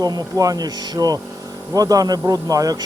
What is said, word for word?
В тому плані, що вода не брудна.